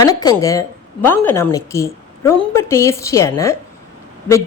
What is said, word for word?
வணக்கங்க, வாங்க நாம் இன்னைக்கு ரொம்ப டேஸ்டியான வெஜ்